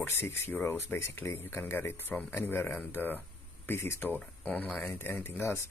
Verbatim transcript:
for six euros basically. You can get it from anywhere, and the P C store online, anything else.